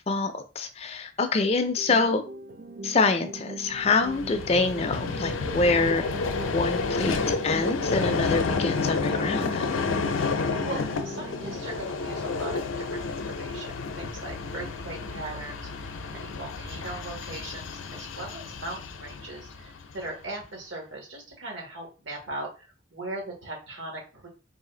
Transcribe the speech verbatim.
Fault. Okay, and so scientists, how do they know like where one plate ends and another begins underground? Well, scientists generally use a lot of different information, things like earthquake patterns and volcano locations, as well as mountain ranges that are at the surface, just to kind of help map out where the tectonic pl-